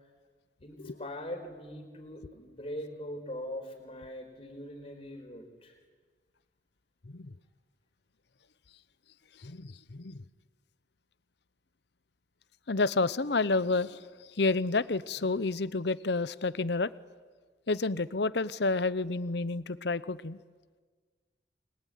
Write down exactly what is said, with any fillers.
inspired me to break out of my culinary route. And that's awesome. I love uh, hearing that. It's so easy to get uh, stuck in a rut, isn't it? What else uh, have you been meaning to try cooking?